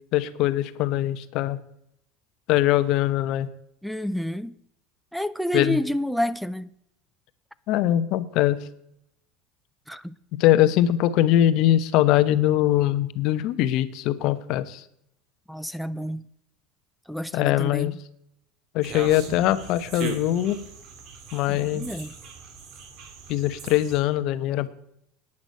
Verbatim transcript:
das coisas quando a gente tá, tá jogando, né? Uhum. É coisa de, de moleque, né? É, acontece. Então, eu sinto um pouco de, de saudade do, do jiu-jitsu, eu confesso. Nossa, era bom. Eu gostava É, também. mas eu cheguei até a faixa azul, mas Olha. fiz uns três anos ali, era